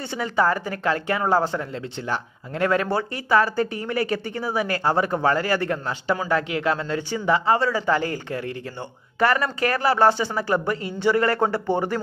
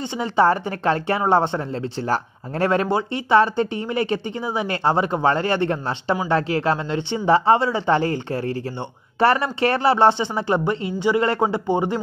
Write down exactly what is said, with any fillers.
സീസണിൽ താരത്തിന് കളിക്കാനുള്ള അവസരം ലഭിച്ചില്ല. അങ്ങനെ വരുമ്പോൾ ഈ താരത്തെ ടീമിലേക്ക് എത്തിക്കുന്നത് തന്നെ അവർക്ക് വളരെയധികം നഷ്ടമുണ്ടാക്കിയേക്കാമെന്നൊരു ചിന്ത അവരുടെ തലയിൽ കയറിയിരിക്കുന്നു. കാരണം കേരള ബ്ലാസ്റ്റേഴ്സ് എന്ന ക്ലബ്ബ് ഇഞ്ചുറികളെ കൊണ്ട് പൊറുതി